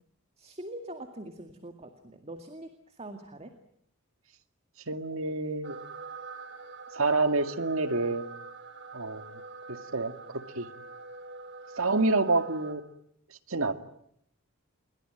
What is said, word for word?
심리전 같은 게 있으면 좋을 것 같은데. 너 심리 싸움 잘해? 심리, 사람의 심리를, 어, 글쎄요. 그렇게 싸움이라고 하고 싶진 않아.